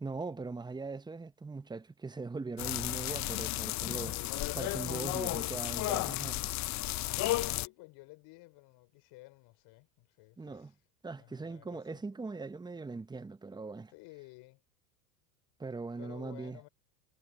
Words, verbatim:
No, pero más allá de eso es estos muchachos que se devolvieron el mismo día, por, por eso lo parten dos y luego toda Sí, pues yo les dije, pero no quisieron, no sé, no sé. No, ah, es que esa, Ajá, no incómo- esa sé. incomodidad yo medio la entiendo, pero bueno. Sí, Pero bueno, no pero más bien. bueno,